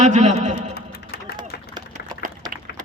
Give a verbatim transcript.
आज लागतात.